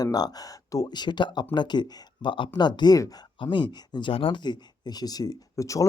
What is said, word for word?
না। তো সেটা আপনাকে বা আপনাদের আমি জানাতে এসেছি। তো চলো